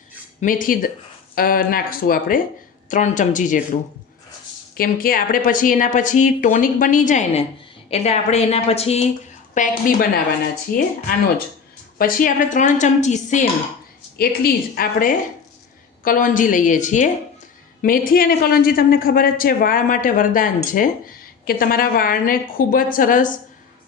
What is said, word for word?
મેથી નાખશું આપણે ત્રણ ચમચી જેટલું, કેમ કે આપણે પછી એના પછી ટોનિક બની જાય ને એટલે આપણે એના પછી પેક બી બનાવવાના છીએ આનો જ. પછી આપણે ત્રણ ચમચી સેમ એટલી જ આપણે કલોંજી લઈએ છીએ. મેથી અને કલોંજી તમને ખબર જ છે વાળ માટે વરદાન છે કે તમારા વાળને ખૂબ જ સરસ